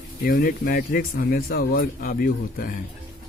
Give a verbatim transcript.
Unit matrix हमेशा वर्ग अवयव होता है।